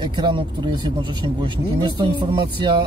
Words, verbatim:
ekranu, który jest jednocześnie głośnikiem. Jest to informacja